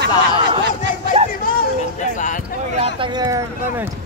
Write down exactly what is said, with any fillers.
Ganda saan? Ganda saan?